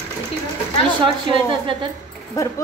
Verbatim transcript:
short शिवायचं असलं तर भरपूर